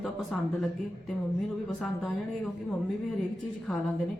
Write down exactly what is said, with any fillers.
ਤਾਂ ਪਸੰਦ ਲੱਗੇ ਤੇ ਮੰਮੀ ਨੂੰ ਵੀ ਪਸੰਦ ਆ ਜਾਣਗੇ, ਕਿਉਂਕਿ ਮੰਮੀ ਵੀ ਹਰੇਕ ਚੀਜ਼ ਖਾ ਲੈਂਦੇ ਨੇ।